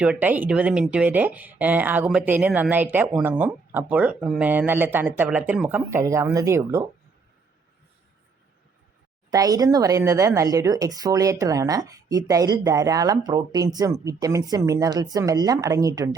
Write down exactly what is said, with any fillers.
തൊട്ട് ഇരുപത് മിനിറ്റ് വരെ ആകുമ്പോഴത്തേന് നന്നായിട്ട് ഉണങ്ങും. അപ്പോൾ നല്ല തണുത്ത വെള്ളത്തിൽ മുഖം കഴുകാവുന്നതേ ഉള്ളൂ. തൈര് എന്ന് പറയുന്നത് നല്ലൊരു എക്സ്ഫോളിയേറ്ററാണ്. ഈ തൈരിൽ ധാരാളം പ്രോട്ടീൻസും വിറ്റമിൻസും മിനറൽസും എല്ലാം അടങ്ങിയിട്ടുണ്ട്.